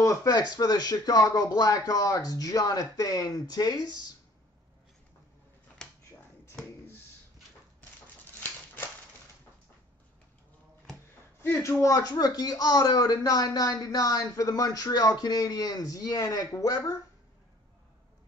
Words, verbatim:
Effects for the Chicago Blackhawks, Jonathan Toews. Johnny Toews. Future Watch rookie auto to nine ninety-nine for the Montreal Canadiens, Yannick Weber.